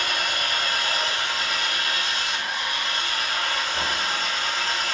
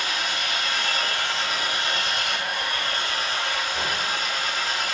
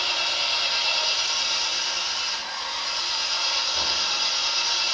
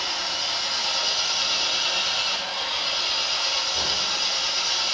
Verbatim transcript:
(no speech)